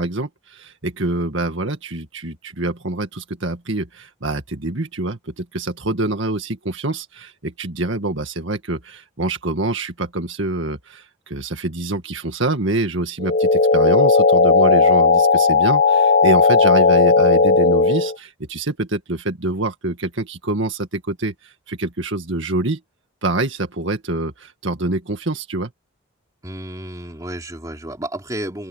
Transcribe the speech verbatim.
par exemple et que, bah, voilà, tu tu tu lui apprendrais tout ce que tu as appris, heu, bah, à tes débuts, tu vois? Peut-être que ça te redonnerait aussi confiance et que tu te dirais: «Bon, bah, c'est vrai que, bon, je commence, je suis pas comme ceux, heu, que ça fait dix ans qu'ils font ça, mais j'ai aussi ma petite expérience. Autour de moi, les gens disent que c'est bien et en fait, j'arrive à ai à aider des novices» et tu sais, peut-être le fait de voir que quelqu'un qui commence à tes côtés fait quelque chose de joli, pareil, ça pourrait te te redonner confiance, tu vois? Mmh, ouais, je vois, je vois. Bah, après, bon,